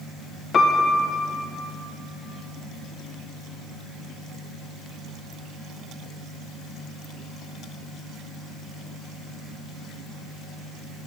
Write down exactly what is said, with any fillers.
(no speech)